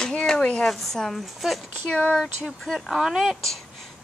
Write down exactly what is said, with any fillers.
Here we have some foot cure to put on it.